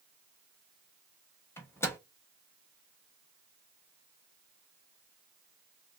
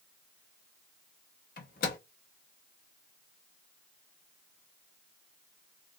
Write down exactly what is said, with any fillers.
(no speech)